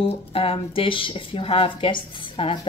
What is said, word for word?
um, dish if you have guests at